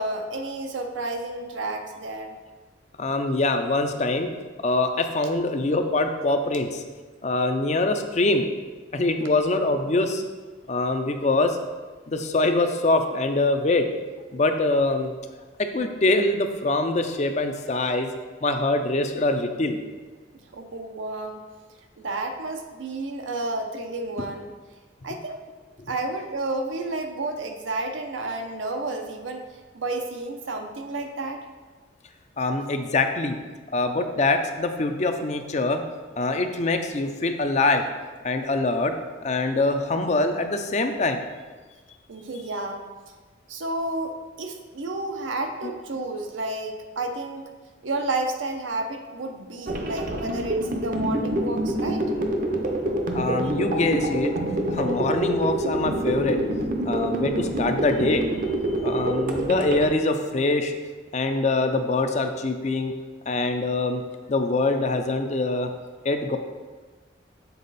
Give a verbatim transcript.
Uh, any surprising tracks there? Um, yeah, once time uh, I found leopard paw prints uh, near a stream, and it was not obvious um, because the soil was soft and uh, wet. But um, I could tell the from the shape and size, my heart raced a little. Oh wow, that must be a thrilling one. I think I would uh, feel like both excited and nervous even by seeing something like that. Um, exactly. Uh, but that's the beauty of nature. Uh, it makes you feel alive and alert and uh, humble at the same time. Yeah. So if you had to choose, like I think your lifestyle habit would be like whether it's the morning walks, right? Um, you guess it. Uh, morning walks are my favorite uh, way to start the day. Um, the air is uh, fresh and uh, the birds are chirping and um, the world hasn't uh, yet